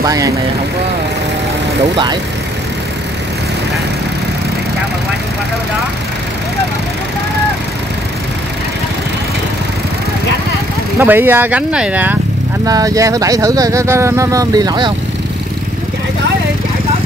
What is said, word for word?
ba ngàn này không có đủ tải. Sao mà qua qua tới bên đó. Nó bị gánh này nè, anh Giang thử đẩy thử coi nó, nó đi nổi không.